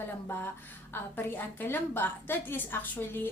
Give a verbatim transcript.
kalamba, uh, parian kalamba, that is actually